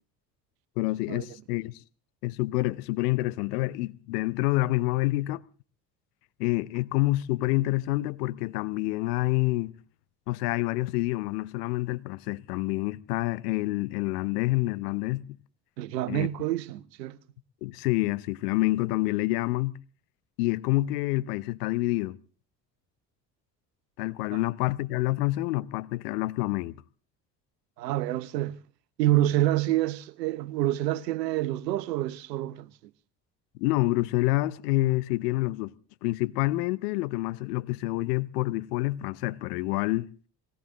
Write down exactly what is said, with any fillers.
Pero sí, es, es, es súper, es súper interesante ver. Y dentro de la misma Bélgica, eh, es como súper interesante porque también hay, o sea, hay varios idiomas, no solamente el francés, también está el, el holandés, el neerlandés. El eh, flamenco, dicen, ¿cierto? sí, así, flamenco también le llaman. Y es como que el país está dividido, tal cual, una Ah, parte que habla francés, una parte que habla flamenco. ah, vea usted. ¿Y Bruselas sí es, eh, Bruselas tiene los dos o es solo francés? No, Bruselas eh, sí tiene los dos. Principalmente lo que más, lo que se oye por default es francés, pero igual.